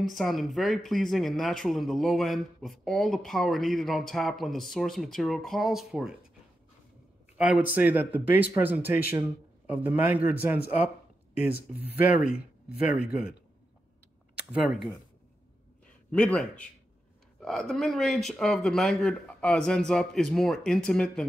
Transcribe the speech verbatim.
sounding very pleasing and natural in the low end with all the power needed on top when the source material calls for it. I would say that the bass presentation of the Manguard Zenz Up is very, very good. Very good. Mid-range. Uh, the mid-range of the Manguard uh, Zenz Up is more intimate than